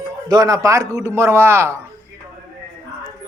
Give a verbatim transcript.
இதோ நான் பார்க்கு கூட்டு போகிறேன் வா.